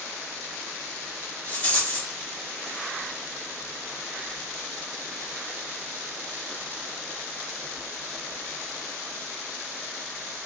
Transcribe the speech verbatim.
(no speech)